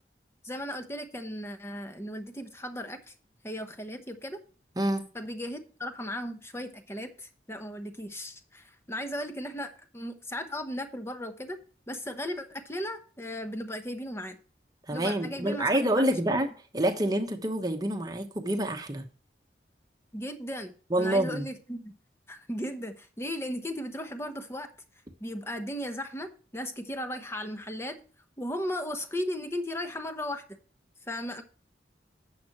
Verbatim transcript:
زي ما انا قلت لك ان ان والدتي بتحضر اكل، هي وخالاتي وكده. امم. فبيجهز بصراحه معاهم شويه اكلات، لا ما اقولكيش. انا عايزه اقول لك ان احنا م- ساعات اه بناكل بره وكده، بس غالب اكلنا آه، بنبقى جايبينه معانا. بنبقى تمام، بس جايبين مثلا عايزه اقول لك بقى، الاكل اللي انتوا بتبقوا جايبينه معاكم بيبقى احلى. جدا. انا عايزه اقول والله. لك جدا ليه، لانك انت بتروحي برضه في وقت بيبقى الدنيا زحمه، ناس كتيره رايحه على المحلات، وهم واثقين انك انت رايحه مره واحده. فما